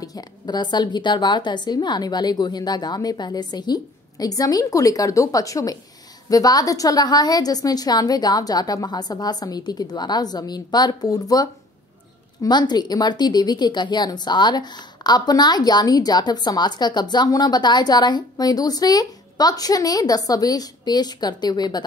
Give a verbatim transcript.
है। दरअसल भीतरवार तहसील में आने वाले गोहिंदा गांव में पहले से ही एक जमीन को लेकर दो पक्षों में विवाद चल रहा है, जिसमें छियानवे गांव जाटव महासभा समिति के द्वारा जमीन पर पूर्व मंत्री इमरती देवी के कहे अनुसार अपना यानी जाटव समाज का कब्जा होना बताया जा रहा है। वहीं दूसरे पक्ष ने दस्तावेज पेश करते हुए बताया